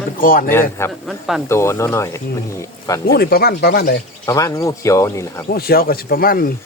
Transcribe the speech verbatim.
เป็นก้อนเลยครับมันปั่นตัวน้อยๆมันปั่นงูนี่ประมาณประมาณไหนประมาณงูเขียวนี่แหละครับงูเขียวก็สิประมาณ